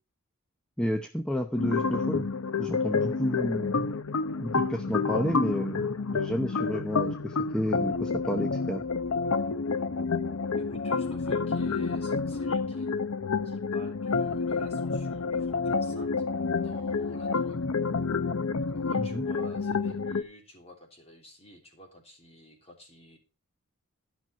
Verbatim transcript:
Mais heu, tu peux me parler un peu de Snowfall? J'entends beaucoup beaucoup de personnes en parler, mais heu, j'ai jamais su vraiment, heu, ce que c'était, de quoi ça parlait et cetera. Écoute, heu, Snowfall qui est c'est une série qui qui parle de de l'ascension de Franklin Saint dans la drogue. Donc en gros, tu Mmh. vois ses débuts, tu vois quand il réussit et tu vois quand il quand il